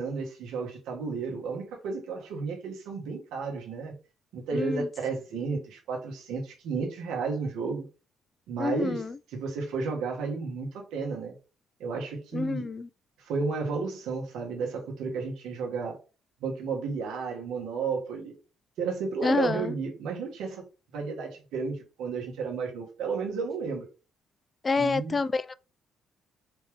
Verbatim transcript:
esses jogos de tabuleiro. A única coisa que eu acho ruim é que eles são bem caros, né? Muitas hum. vezes é trezentos, quatrocentos, quinhentos reais um jogo. Mas uhum. se você for jogar, vale muito a pena, né? Eu acho que uhum. foi uma evolução, sabe? Dessa cultura que a gente tinha de jogar Banco Imobiliário, Monopoly, que era sempre legal uhum. reunir. Mas não tinha essa variedade grande quando a gente era mais novo. Pelo menos eu não lembro. É, hum. também não.